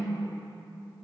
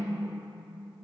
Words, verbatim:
(no speech)